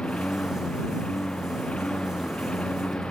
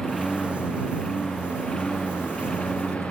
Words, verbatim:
(no speech)